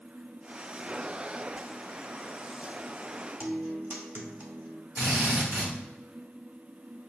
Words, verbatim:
(no speech)